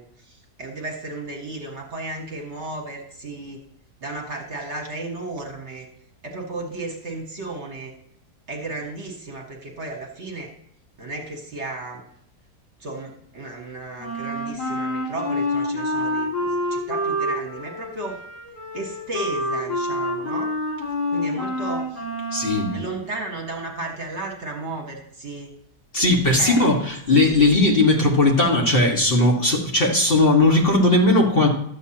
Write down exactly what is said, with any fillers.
eh, deve essere un delirio, ma poi anche muoversi da una parte all'altra è enorme, è proprio di estensione, è grandissima, perché poi alla fine non è che sia insomma una, una grandissima metropoli, insomma ce ne sono di città più grandi, ma è proprio estesa, diciamo, no? Quindi è molto sì. lontano da una parte all'altra muoversi. Sì, persino eh. le, le linee di metropolitana, cioè sono, so, cioè sono, non ricordo nemmeno quanto